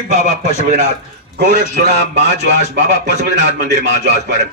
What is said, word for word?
बाबा पशुपतिनाथ गोरक्षनाथ महाज्वास बाबा पशुपतिनाथ मंदिर महाज्वास पर